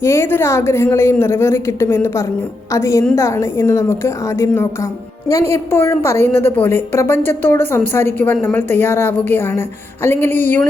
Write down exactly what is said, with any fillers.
ഏതൊരാഗ്രഹങ്ങളെയും നിറവേറിക്കിട്ടുമെന്ന് പറഞ്ഞു. അത് എന്താണ് എന്ന് നമുക്ക് ആദ്യം നോക്കാം. ഞാൻ എപ്പോഴും പറയുന്നത് പോലെ പ്രപഞ്ചത്തോട് സംസാരിക്കുവാൻ നമ്മൾ തയ്യാറാവുകയാണ്, അല്ലെങ്കിൽ ഈ യൂണി